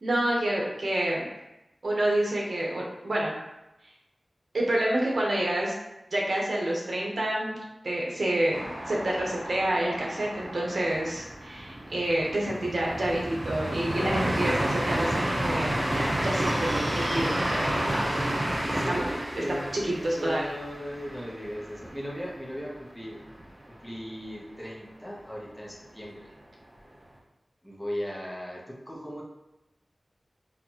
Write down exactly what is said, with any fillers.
No, que, que uno dice que, u- bueno, el problema es que cuando llegas ya casi a los treinta te- se, se te resetea el cassette, entonces eh, te sentís ya, ya viejito y, y la gente que ya se acerca a los años como ya, ya siente el, el frío porque ah, estamos, estamos chiquitos todavía. Ay, no me digas eso. Mi novia, mi novia va a cumplir, cumplir treinta ahorita en septiembre. Voy a... ¿Tú cómo,